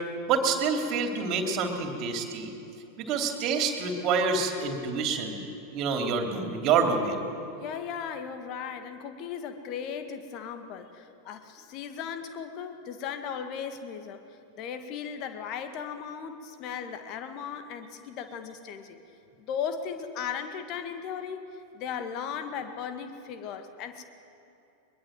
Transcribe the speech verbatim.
but still fail to make something tasty because taste requires intuition, you know, your dom- your domain. Yeah, yeah, you're right. And cooking is a great example. A seasoned cooker doesn't always measure. They feel the right amount, smell the aroma, and see the consistency. Those things aren't written in theory, they are learned by burning figures and